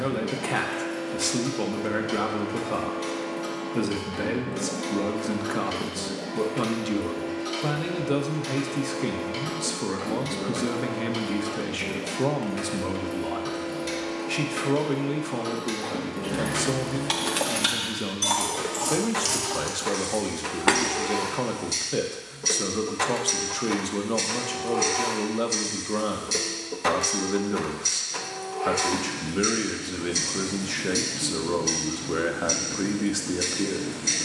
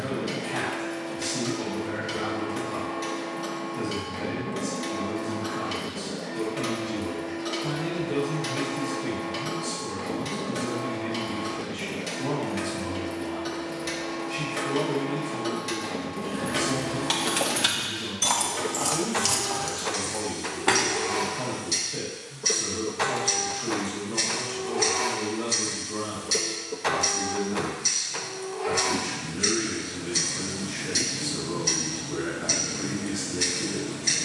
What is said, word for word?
The cat seemed on the very gravel of the path, as if beds, rugs and carpets were unendurable. Planning a dozen hasty schemes for at once preserving him usurpation from this mode of life, she throbbingly followed the way and saw him in his own way. There was a place where the hollies grew in a conical pit, so that the tops of the trees were not much above the general level of the ground. After the windows, at which myriads of imprisoned shapes arose where had previously appeared